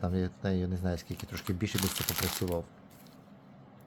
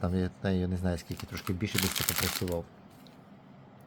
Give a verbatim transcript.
Там я, я не знаю скільки, трошки більше десь попрацював.